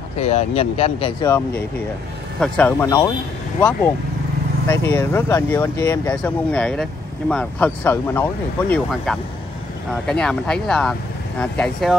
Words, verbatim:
Thì nhìn cái anh chạy xe ôm vậy thì thật sự mà nói quá buồn. Đây thì rất là nhiều anh chị em chạy xe ôm công nghệ đây, nhưng mà thật sự mà nói thì có nhiều hoàn cảnh. À, cả nhà mình thấy là à, chạy xe ôm